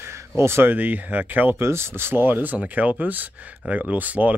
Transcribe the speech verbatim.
Also the uh, calipers, the sliders on the calipers, and they've got little slider